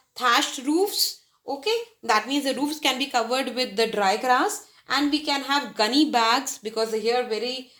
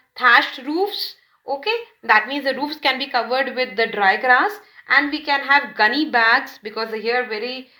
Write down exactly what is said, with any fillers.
thatched roofs. Okay, that means the roofs can be covered with the dry grass, and we can have gunny bags because here very